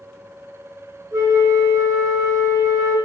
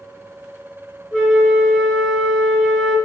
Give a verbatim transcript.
(no speech)